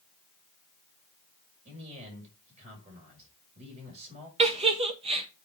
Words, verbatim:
In the end, he compromised, leaving a small